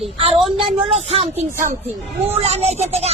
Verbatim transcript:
আর অন্যান্য হলো something something মূল আমি এখান থেকে